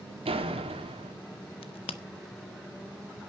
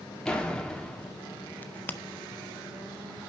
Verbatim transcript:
(no speech)